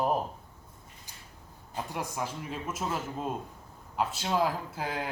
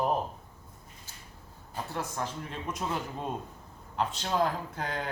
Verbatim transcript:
아트라스 사십육에 꽂혀가지고 앞치마 형태